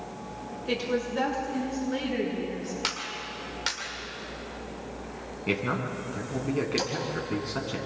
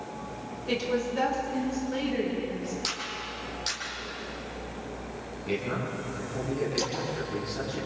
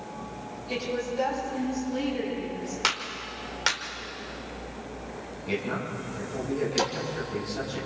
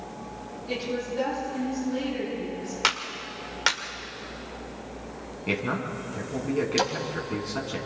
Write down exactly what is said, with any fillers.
It was thus in his later years. If not, there will be a catastrophe such as